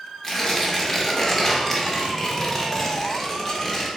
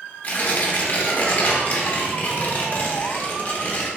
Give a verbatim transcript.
(no speech)